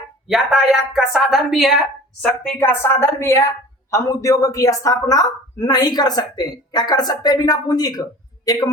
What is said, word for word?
यातायात का साधन भी है, शक्ति का साधन भी है, हम उद्योग की स्थापना नहीं कर सकते। क्या कर सकते बिना पूंजी को? एक